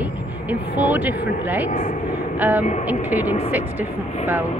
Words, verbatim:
in four different legs, um, including six different fells.